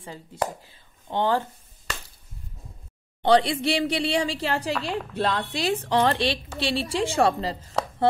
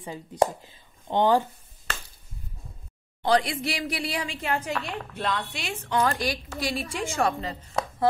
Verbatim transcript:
सारी चीजें। और और इस गेम के लिए हमें क्या चाहिए, ग्लासेस और एक के नीचे शॉर्पनर।